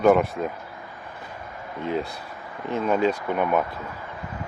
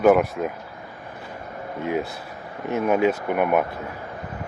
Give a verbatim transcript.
Водоросля есть. И на леску наматываем.